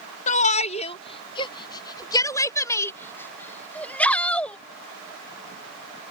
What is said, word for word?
Who are you? Get, get away from me! No!